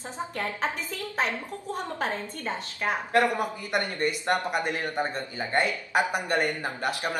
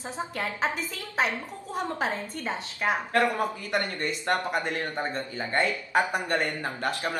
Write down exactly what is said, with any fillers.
sasakyan, at the same time, makukuha mo pa rin si dashcam. Pero kung makikita ninyo guys, napakadali na talagang ilagay at tanggalin ng dashcam.